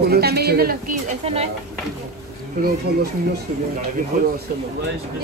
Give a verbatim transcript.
Están midiendo los kilos, ese no es. Pero cuando son los se ve, yo puedo hacerlo.